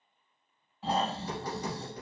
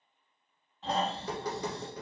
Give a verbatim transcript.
(no speech)